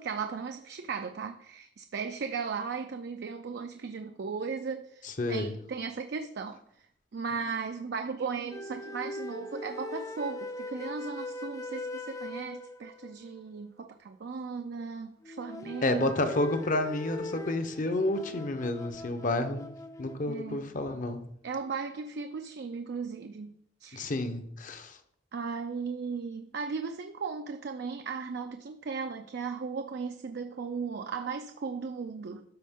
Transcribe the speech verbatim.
que a lata não é sofisticada, tá? Espere chegar lá e também vem ambulante pedindo coisa. Sei. Tem, tem essa questão. Mas um bairro boêmio, só que mais novo, é Botafogo. Fica ali na Zona Sul, não sei se você conhece, perto de Copacabana, É, Flamengo. Botafogo pra mim eu só conhecia o time mesmo, assim, o bairro nunca, nunca ouvi falar, não. É o bairro que fica o time, inclusive. Sim. Aí, ali você encontra também a Arnaldo Quintela, que é a rua conhecida como a mais cool do mundo.